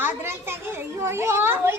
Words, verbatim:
ಆ ಗ್ರಂಥಾಗೆ ಅಯ್ಯೋ ಅಯ್ಯೋ